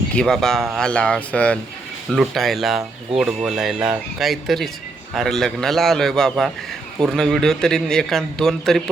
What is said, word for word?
की बाबा आला असल लुटायला, गोड बोलायला, काहीतरीच. अरे लग्नाला आलो आहे बाबा, पूर्ण व्हिडिओ तरी एखाद दोन तरी